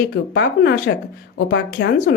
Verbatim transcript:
एक पापनाशक उपाख्यान सुना।